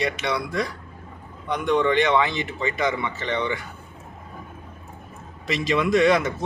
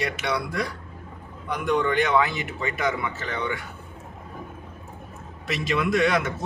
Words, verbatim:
கேட்டில் வந்து வந்து ஒரு வழியாக வாங்கிட்டு போயிட்டார் மக்களே அவர். இப்போ இங்கே வந்து அந்த